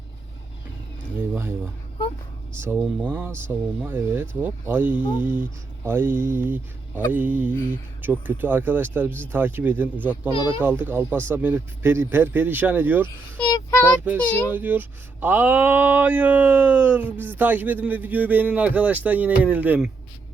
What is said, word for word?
Eyvah eyvah. Hop. Savunma, savunma. Evet, hop. Ay, ay, ay. Çok kötü. Arkadaşlar bizi takip edin. Uzatmalara kaldık. Alparslan beni peri, per perişan ediyor. Per perişan ediyor. Hayır. Bizi takip edin ve videoyu beğenin arkadaşlar. Yine yenildim.